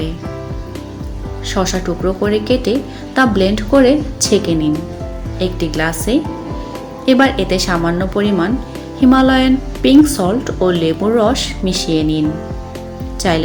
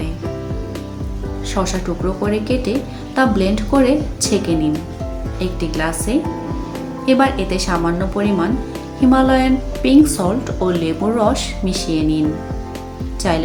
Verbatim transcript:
শসা টুকরো করে কেটে তা ব্লেন্ড করে ছেঁকে নিন একটি গ্লাসে। এবার এতে সামান্য পরিমাণ হিমালয়ান পিঙ্ক সল্ট ও লেবুর রস মিশিয়ে নিন।